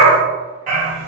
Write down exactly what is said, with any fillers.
(no speech)